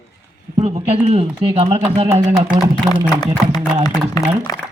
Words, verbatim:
ఇప్పుడు ముఖ్య అతిథులు శ్రీ కమలాకర్ సార్ అదేవిధంగా కోటి పుష్పవతి మేడం చైర్పర్సన్ గారు ఆవిష్కరిస్తున్నారు.